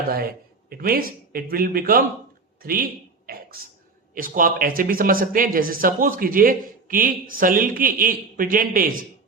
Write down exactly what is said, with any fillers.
है, it means it will become three x. इसको आप ऐसे भी समझ सकते हैं, जैसे सपोज कीजिए कि सलील की प्रेजेंट एज